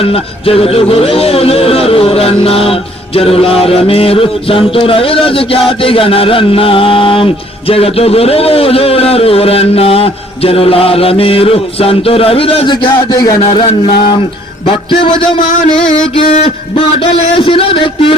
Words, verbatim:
జగతుగురువులూరన్న జరులార మీరు సంతురైరజు ఖ్యాతి గణరన్న జగతు గురువు చూడరూరన్న జరులార మీరు సంతురవిరజు ఖ్యాతి గణరన్న భక్తి భుజమానికి బాటలేసిన వ్యక్తి